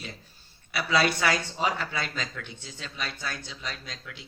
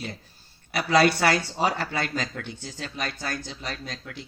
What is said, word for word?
सकते हैं। Applied science और अप्लाइड मैथमेटिक्स, जैसे अप्लाइड साइंस, अप्लाइड मैथमेटिक्स